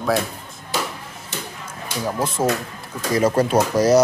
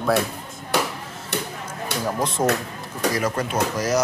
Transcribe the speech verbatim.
bền. Hình ảnh mốt xô cực kỳ là quen thuộc với